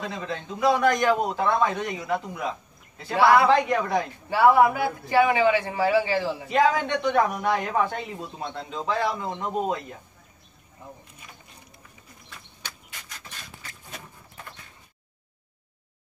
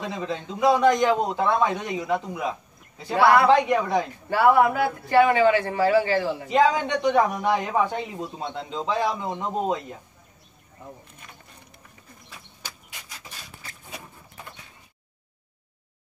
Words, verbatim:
Mana bedain? Tumra ona iya bo, tara mairo jayo na tumra. Ese ba bhai kya bedain? Na amra chairman e barai sin mairban kaya bolna. Chairman de to jano na e bhasha libo tumatan do bhai ame onno bo aiya.